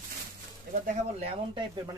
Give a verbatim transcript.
এবার দেখাবো লেমন টাইপের, মানে